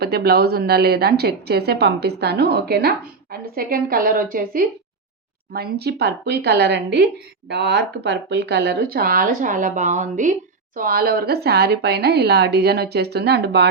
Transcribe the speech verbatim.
లేకపోతే బ్లౌజ్ ఉందా లేదా అని చెక్ చేసే పంపిస్తాను, ఓకేనా. అండ్ సెకండ్ కలర్ వచ్చేసి మంచి పర్పుల్ కలర్ అండి, డార్క్ పర్పుల్ కలరు, చాలా చాలా బాగుంది. సో ఆల్ ఓవర్గా శారీ పైన ఇలా డిజైన్ వచ్చేస్తుంది. అండ్